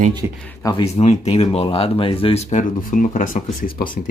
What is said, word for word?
gente talvez não entenda o meu lado, mas eu espero do fundo do meu coração que vocês possam entender.